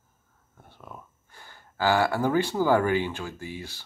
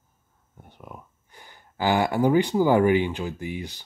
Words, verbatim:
as well. Uh, and the reason that I really enjoyed these